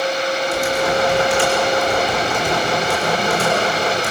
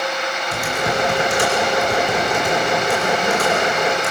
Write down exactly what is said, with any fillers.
(no speech)